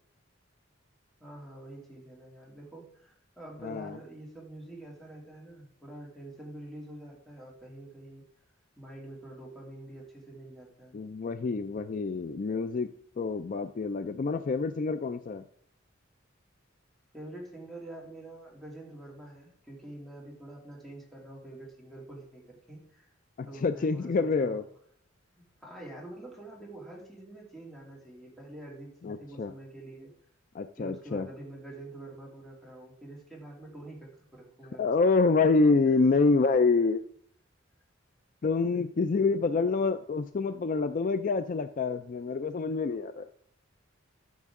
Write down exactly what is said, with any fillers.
हाँ हाँ, वही चीज है ना यार, देखो अब हम्म। यार ये सब म्यूजिक ऐसा रहता है ना, थोड़ा टेंशन भी रिलीज हो जाता है और कहीं ना कहीं माइंड में थोड़ा डोपामिन भी अच्छे से मिल जाता है। वही वही, म्यूजिक तो बात ही अलग है। तुम्हारा फेवरेट सिंगर कौन सा है? फेवरेट सिंगर यार मेरा गजेंद्र वर्मा है, क्योंकि मैं अभी थोड़ा अपना चेंज कर रहा हूँ फेवरेट सिंगर को लेके करके। तो अच्छा, मैं चेंज थोड़ा कर सोच रहे रहा हो? हूँ। हाँ यार, मतलब थोड़ा देखो, हर चीज में चेंज आना चाहिए। पहले अरिजीत सिंह थे कुछ अच्छा समय के लिए, फिर अच्छा उसके अच्छा। बाद अभी मैं गजेंद्र वर्मा को रख रहा हूँ, फिर इसके बाद मैं टोनी कक्कर को रखूंगा। ओह भाई, नहीं भाई, तुम किसी को भी पकड़ना मत, उसको मत पकड़ना। तुम्हें क्या अच्छा लगता है उसमें, मेरे को समझ में नहीं आ रहा है।